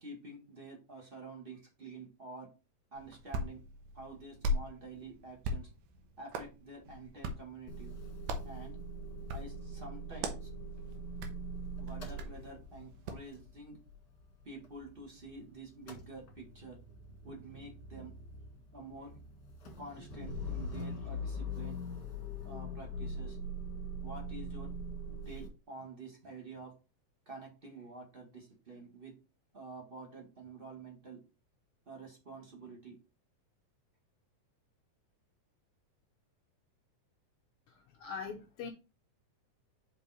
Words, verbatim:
keeping their uh, surroundings clean or understanding how their small daily actions affect their entire community. And I sometimes wonder whether encouraging people to see this bigger picture would make them a more constant in their uh, discipline uh, practices. What is your take on this idea of connecting water discipline with uh, broader environmental uh, responsibility? I think